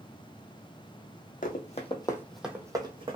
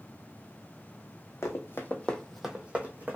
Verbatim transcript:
(no speech)